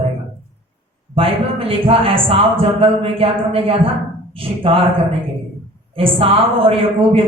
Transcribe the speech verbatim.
Bible में लिखा एसाव जंगल में क्या करने गया था? शिकार करने के लिए। एसाव और याकूब